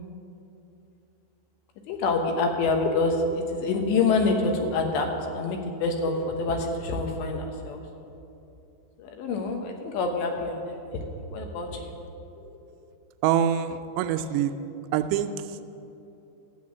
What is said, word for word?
I think I'll be happier because it is in human nature to adapt and make the best of whatever situation we find ourselves. So I don't know. I think I'll be happier definitely. What about you? Um, honestly, I think